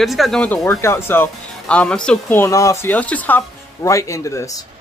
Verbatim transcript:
I just got done with the workout, so um, I'm still cooling off. So yeah, let's just hop right into this.